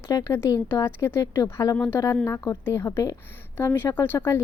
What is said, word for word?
একটা দিন, তো আজকে তো একটু ভালো মন্দ রান্না করতেই হবে। তো আমি সকাল সকাল